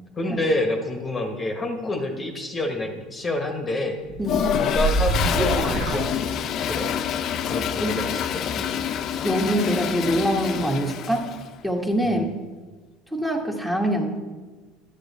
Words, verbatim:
근데 나 궁금한 게 한국은 그렇게 입시열이나 치열한데 음. 문화사 시절이 그렇게 분위기가 있어요. 여기 내가 되게 놀라운 거 알려줄까? 여기는 초등학교 사 학년